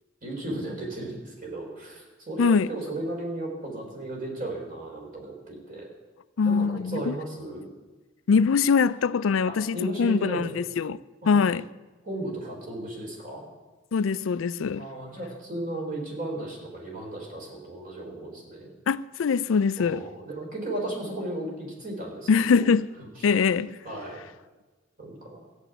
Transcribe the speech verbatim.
YouTube では出てるんですけど、それはい。でもそれなりにやっぱ雑味が出ちゃうよな、なんて思っていて。あなんかコあ、ツあります？煮干しはやったことない。あ、私いつも煮干し入れてないんです昆布なんですよ。か？あ、はい。昆布と鰹節ですか？そうです、そうです。ああ、じゃあ普通のあの一番だしとか二番だし出すのと同じ方法ですね。あ、そうです、そうです。ああ、でも結局私もそこに行き着いたんですけど、ええ、ええはい。なんか、